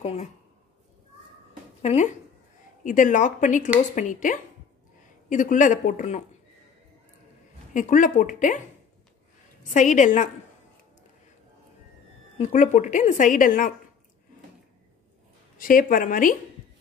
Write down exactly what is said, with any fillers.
கோங்க பாருங்க இதை லாக் பண்ணி க்ளோஸ் பண்ணிவிட்டு இதுக்குள்ளே அதை போட்டுடணும். இதுக்குள்ளே போட்டுட்டு சைடெல்லாம் இதுக்குள்ளே போட்டுட்டு இந்த சைடெல்லாம் ஷேப் வர மாதிரி